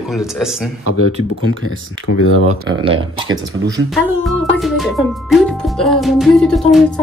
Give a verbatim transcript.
Kommt jetzt Essen. Aber der Typ bekommt kein Essen. Guck mal, wie der da wartet. Äh, naja, ich geh jetzt erstmal duschen. Hallo, heute will ich einfach ein Beauty-Tutorial zeigen.